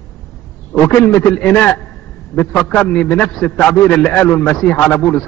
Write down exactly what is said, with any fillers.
وكلمة الإناء بتفكرني بنفس التعبير اللي قاله المسيح على بولس